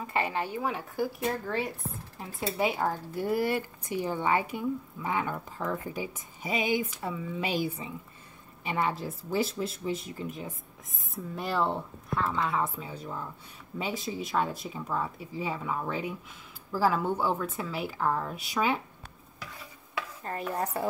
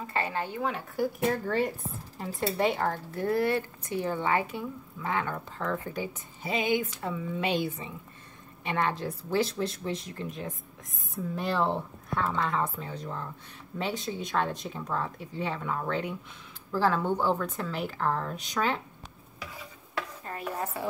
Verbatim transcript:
Okay, now you want to cook your grits until they are good to your liking. Mine are perfect. They taste amazing. And I just wish, wish, wish you can just smell how my house smells, you all. Make sure you try the chicken broth if you haven't already. We're going to move over to make our shrimp. All right, y'all. So